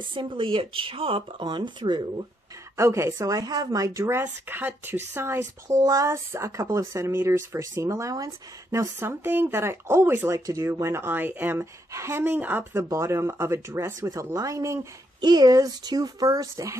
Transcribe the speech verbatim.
simply chop on through. Okay, so I have my dress cut to size plus a couple of centimeters for seam allowance. Now, something that I always like to do when I am hemming up the bottom of a dress with a lining is to first